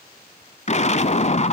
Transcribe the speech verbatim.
(no speech)